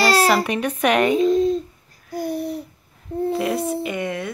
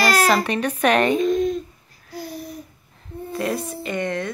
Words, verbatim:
has something to say. This is